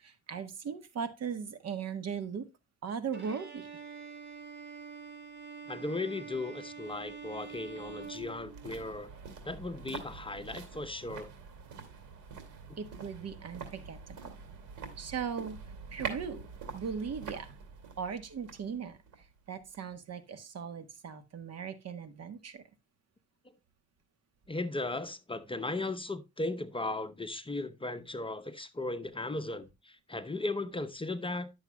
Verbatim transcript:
I've seen photos and they look otherworldly. And they really do. It's like walking on a giant mirror. That would be a highlight for sure. It would be unforgettable. So, Peru, Bolivia, Argentina. That sounds like a solid South American adventure. It does, but then I also think about the sheer adventure of exploring the Amazon. Have you ever considered that?